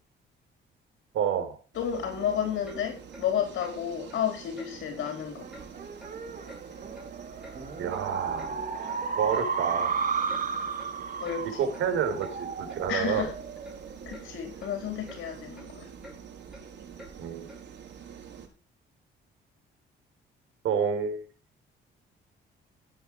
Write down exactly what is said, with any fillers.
어, 똥 안 먹었는데 먹었다고 아홉 시 뉴스에 나는 거. 야, 뭐 어렵다. 이 어렵지. 꼭 해야 되는 거지, 둘 중에 하나는. 그치. 하나 선택해야 되는 거야. 음, 똥,